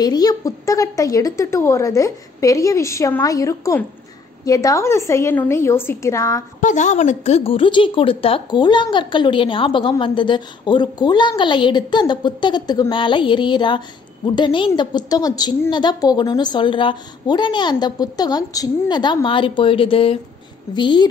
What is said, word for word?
பெரிய புத்தகத்தை எடுத்துட்டு ஓடுறது பெரிய விஷயமா இருக்கும். ஏதாவது செய்யணும்னு யோசிக்கிறான். அப்பதான் அவனுக்கு குருஜி கொடுத்த கூழாங்கற்களுடைய ஞாபகம் வந்தது. ஒரு கூழாங்கல்லை எடுத்து அந்த புத்தகத்துக்கு மேல எறிகிறான். உடனே இந்த புத்தகம் சின்னதா போகணும்னு சொல்றா. உடனே அந்த புத்தகம் சின்னதா மாறி போயிடுது. வீர்